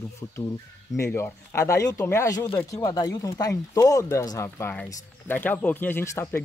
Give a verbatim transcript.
um futuro melhor. Adailton, me ajuda aqui, o Adailton tá em todas, rapaz. Daqui a pouquinho a gente tá pegando